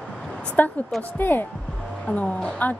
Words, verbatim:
スタッフとしてあのアー